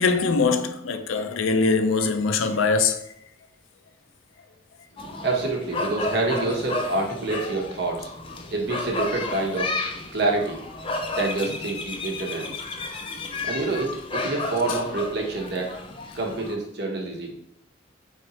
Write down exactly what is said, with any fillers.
help you most, like uh, really removes emotional bias? Absolutely, because hearing yourself articulates your thoughts, it brings a different kind of clarity than just thinking internally. And you know, it, it is a form of reflection that competence journalism.